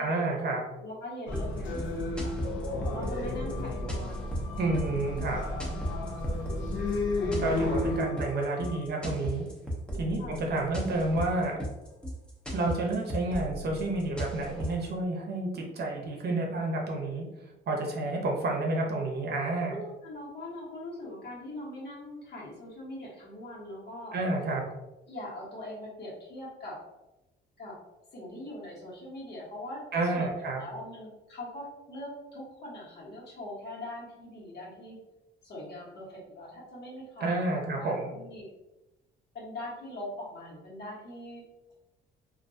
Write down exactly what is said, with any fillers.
อ่าครับแล้วก็เรียนรู้ไม่ได้นั่งขายตัวอืมครับเราอยู่ในการแบ่งเวลาที่ดีครับตรงนี้ทีนี้ผมจะถามเพิ่มเติมว่าเราจะเลือกใช้งานโซเชียลมีเดียแบบไหนให้ช่วยให้จิตใจดีขึ้นได้บ้างครับตรงนี้พอจะแชร์ให้ผมฟังได้ไหมครับตรงนี้อ่าเราว่าเราก็รู้สึกว่าการที่เราไม่นั่งถ่ายโซเชียลมีเดียทั้งวันแล้วก็อ่าครับอย่าเอาตัวเองไปเปรียบเทียบกับกับสิ่งที่อยู่ในโซเชียลมีเดียเพราะว่าส่วนใหญ่แล้วมันเขาก็เลือกทุกคนอะค่ะเลือกโชว์แค่ด้านที่ดีด้านที่สวยงามเพอร์เฟกต์แล้วถ้าจะไม่มีใครที่เป็นด้านที่ลบออกมาหรือเป็นด้านที่